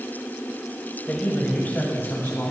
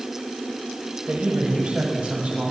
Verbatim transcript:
Thank you. My name is Stefan Sandoval.